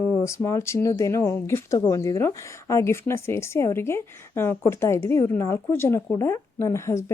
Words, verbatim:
Small ಚಿನ್ನದೇನೋ gift ತೊಗೊಬಂದಿದ್ರು. ಆ ಗಿಫ್ಟನ್ನ ಸೇರಿಸಿ ಅವರಿಗೆ ಕೊಡ್ತಾಯಿದ್ವಿ. ಇವರು ನಾಲ್ಕು ಜನ ಕೂಡ ನನ್ನ ಹಸ್ಬೆಂಡ್